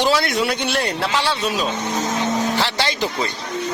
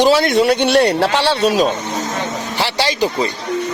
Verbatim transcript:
কোরবানির জন্য কিনলেন না পালার জন্য? হ্যাঁ তাই তো কই।